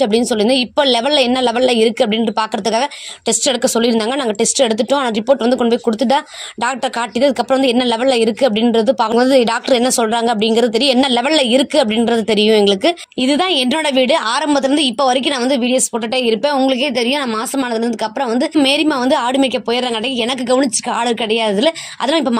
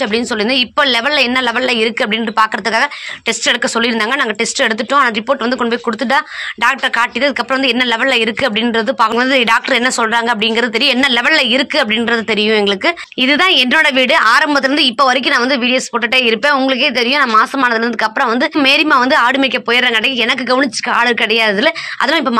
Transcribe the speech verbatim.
அப்படின்னு சொல்லியிருந்தேன். இப்போ லெவலில் என்ன லெவலில் இருக்குது அப்படின்ட்டு பார்க்குறதுக்காக டெஸ்ட் எடுக்க சொல்லியிருந்தாங்க. நாங்கள் டெஸ்ட் எடுத்துட்டோம். ஆனால் ரிப்போர்ட் வந்து கொண்டு போய் கொடுத்துட்டா டாக்டர் காட்டிட்டு அதுக்கப்புறம் வந்து என்ன லெவலில் இருக்குது அப்படின்றது பார்க்கும்போது டாக்டர் என்ன சொல்கிறாங்க அப்படிங்கிறது தெரியும், என்ன லெவலில் இருக்குது அப்படின்றது தெரியும் எங்களுக்கு. இதுதான் என்னோட வீடு. ஆரம்பத்துலேருந்து இப்போ வரைக்கும் நான் வந்து வீடியோஸ் போட்டுட்டே இருப்பேன். உங்களுக்கே தெரியும், நான் மாசமானதுக்கு அப்புறம் வந்து மேரிமா வந்து ஆடு மேய்க்க போயிடுறாங்க. எனக்கு கவனிச்சுக்க ஆளு கிடையாது. அதெல்லாம் இப்போ